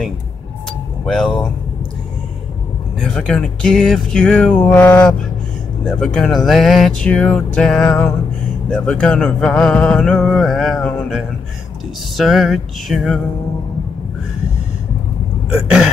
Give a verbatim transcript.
Well, never gonna give you up, never gonna let you down, never gonna run around and desert you.